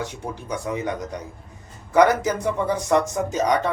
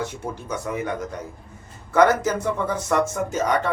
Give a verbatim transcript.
अशी पोटी बसावी लागत आहे, कारण त्यांचा पगार सात सात ते आठ